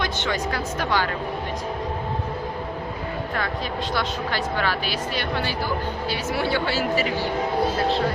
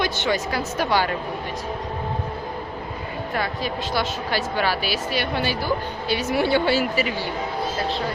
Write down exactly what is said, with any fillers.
Хоч щось, канцтовари будуть. Так, я пішла шукати брата. Якщо я його знайду, я візьму у нього інтерв'ю. Так що